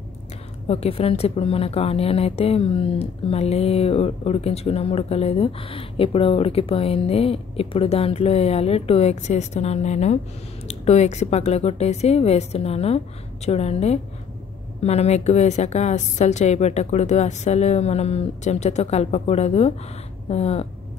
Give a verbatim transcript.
Okay friends, ఇప్పుడు మనకు onion అయితే మళ్ళీ ఉడికించుకున్నాం, ఉడకలేదు, ఇప్పుడు ఉడికిపోయింది. ఇప్పుడు దాంట్లో వేయాలి. టూ ఎగ్స్ వేస్తున్నాను నేను. టూ ఎగ్స్ పక్కన కొట్టేసి వేస్తున్నాను. చూడండి, మనం ఎగ్ వేసాక అస్సలు చేయి పెట్టకూడదు, అస్సలు మనం చెంచాతో కలపకూడదు.